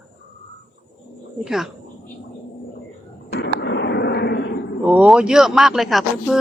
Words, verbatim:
นี่ค่ะโอ้เยอะมากเลยค่ะเพื่อนๆ